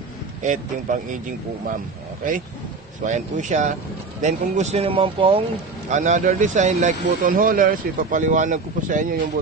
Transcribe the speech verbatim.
at yung pang-aging po, ma'am. Okay? So, ayan po siya. Then, kung gusto naman pong another design like button holders, ipapaliwanag ko po sa inyo yung